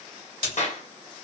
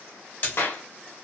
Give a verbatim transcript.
(no speech)